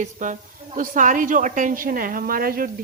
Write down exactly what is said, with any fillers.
इस पर, तो सारी जो अटेंशन है, हमारा जो